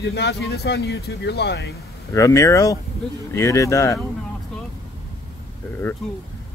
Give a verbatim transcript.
You did not see this on YouTube. You're lying. Ramiro, you did that.